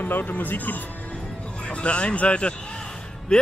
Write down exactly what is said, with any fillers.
laute Musik gibt. Auf der einen Seite